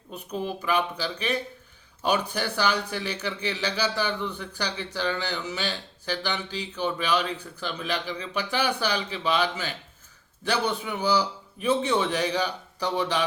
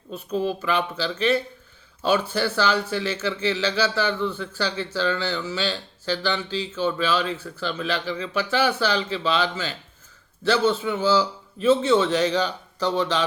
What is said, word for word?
उसको वो प्राप्त करके और छः साल से लेकर के लगातार जो शिक्षा के चरण है उनमें सैद्धांतिक और व्यावहारिक शिक्षा मिला करके पचास साल के बाद में जब उसमें वह योग्य हो जाएगा तब वो